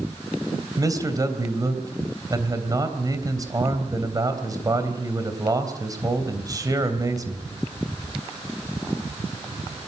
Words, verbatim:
Mister Dudley looked, and had not Nathan's arm been about his body he would have lost his hold in sheer amazement.